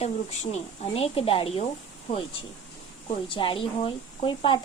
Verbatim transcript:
વટવૃક્ષની અનેક ડાળીઓ હોય છે. કોઈ જાડી હોય, કોઈ પાતળી.